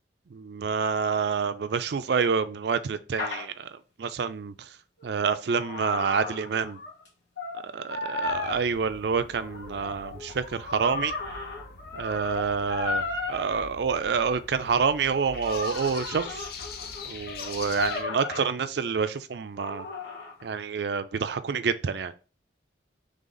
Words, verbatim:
ما بشوف ايوه من وقت للتاني، آه، مثلا آه، افلام آه، عادل امام. آه، ايوه اللي هو كان آه، مش فاكر حرامي. آه، آه، هو آه، كان حرامي، هو هو شخص. ويعني من اكتر الناس اللي بشوفهم آه، يعني آه، بيضحكوني جدا يعني.